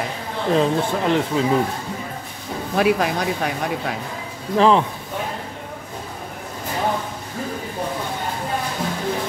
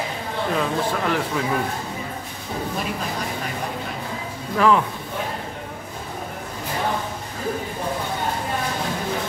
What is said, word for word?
Yeah, Mister Alice removed. Modify, modify, modify. No.